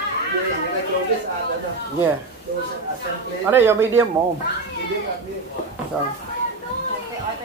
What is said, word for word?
Yeah. Ở đây là medium một. Medium.